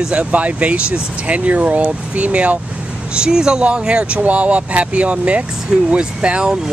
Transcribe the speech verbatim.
is a vivacious ten-year-old female. She's a long-haired Chihuahua Papillon mix who was found